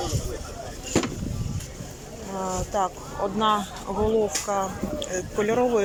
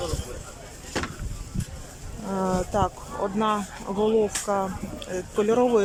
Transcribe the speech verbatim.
Так, одна головка кольорової